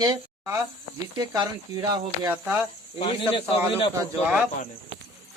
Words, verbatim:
जिसके कारण कीड़ा हो गया था। यही सब सवालों का जवाब